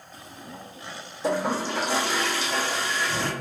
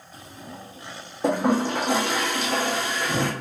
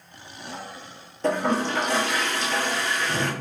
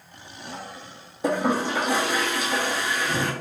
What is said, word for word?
(no speech)